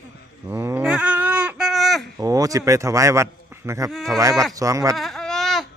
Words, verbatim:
โอ้โอ้สิไปถวายวัดนะครับถวายวัดสองวัด